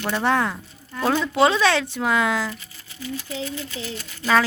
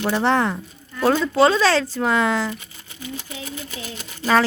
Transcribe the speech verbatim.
போடவா? பொழுது பொழுதாயிடுச்சுமா. நாளைக்கு